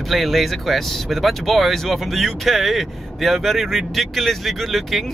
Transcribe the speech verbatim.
play Laser Quest with a bunch of boys who are from the U K. They are very ridiculously good looking.